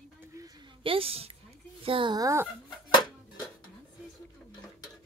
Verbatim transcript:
よし。じゃあ、